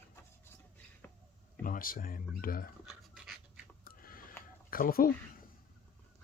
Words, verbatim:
nice and uh, colourful.